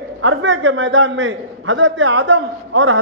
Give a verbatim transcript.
अरफे के मैदान में हजरत आदम और